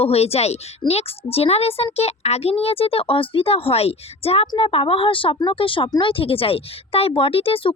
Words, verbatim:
হয়ে যায়। নেক্সট জেনারেশনকে আগে নিয়ে যেতে অসুবিধা হয়, যা আপনার বাবা হওয়ার স্বপ্নকে স্বপ্নই থেকে যায়। তাই বডিতে